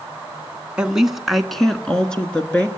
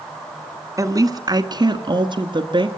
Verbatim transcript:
At least I can't alter the background.